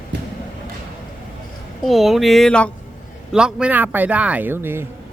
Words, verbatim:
โอ้ลูกนี้ล็อกล็อกไม่น่าไปได้ลูกนี้